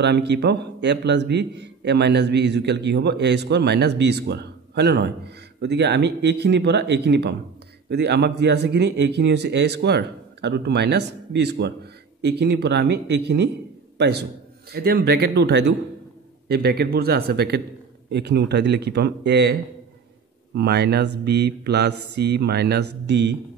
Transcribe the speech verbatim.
আমি কি পাও a plus b a minus b is equal কি হ'ব a square minus b square হয় না নহয় গতিকে আমি এইখিনি পৰা এইখিনি পাম যদি আমাক দিয়া আছে কিনি এইখিনি হৈছে a square আৰু টু minus b square এইখিনি পৰা আমি এইখিনি পাইছো এতিয়া আমি ব্র্যাকেটটো উঠাই দিও এই ব্র্যাকেটবোৰ যে আছে ব্র্যাকেট এইখিনি উঠাই দিলে কি পাম a minus b plus c minus d